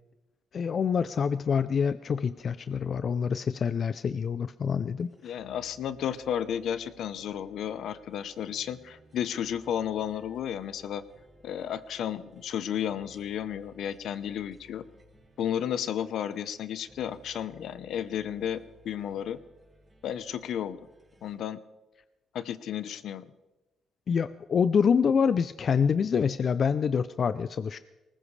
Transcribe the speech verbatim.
E, onlar sabit vardiya çok ihtiyaçları var. Onları seçerlerse iyi olur falan dedim. Yani aslında dört var diye gerçekten zor oluyor arkadaşlar için. Bir de çocuğu falan olanlar oluyor ya, mesela e, akşam çocuğu yalnız uyuyamıyor veya kendiyle uyutuyor. Bunların da sabah vardiyasına geçip de akşam yani evlerinde uyumaları bence çok iyi oldu. Ondan hak ettiğini düşünüyorum. Ya o durum da var. Biz kendimiz de mesela ben de dört vardiya çalışıyorum.